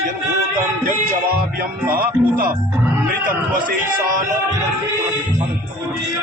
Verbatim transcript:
यद्भूतं यच्चवाव्यं वा उत मृतत्वशेषान्